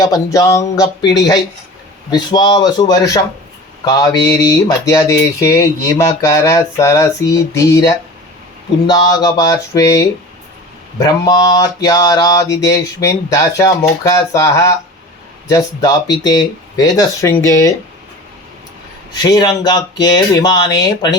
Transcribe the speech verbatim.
பஞ்சாங்கப்பிடிகை விஸ்வாவசு வருஷம் காவேரி மத்தியதேசே இமகர சரசி தீர புன்னாகபார்ஷ்வே பிரம்மாத்யாராதிதேஷ்மின் தசமுக சஹ ஜஸ்தாபிதே வேதஸ்ருங்கே ஸ்ரீரங்காக்கியே விமானே பணி